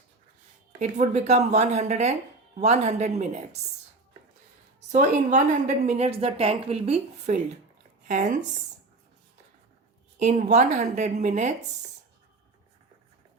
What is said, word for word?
it would become one hundred and one hundred minutes. So in one hundred minutes the tank will be filled. Hence, in one hundred minutes